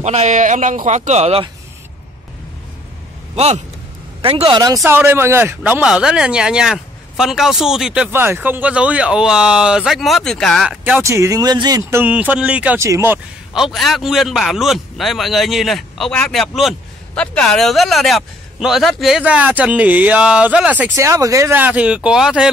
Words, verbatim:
Con này em đang khóa cửa rồi. Vâng, cánh cửa đằng sau đây mọi người, đóng mở rất là nhẹ nhàng. Phần cao su thì tuyệt vời, không có dấu hiệu uh, rách móp gì cả. Keo chỉ thì nguyên zin, từng phân ly keo chỉ một. Ốc ác nguyên bản luôn. Đây mọi người nhìn này, ốc ác đẹp luôn. Tất cả đều rất là đẹp. Nội thất ghế da trần nỉ uh, rất là sạch sẽ. Và ghế da thì có thêm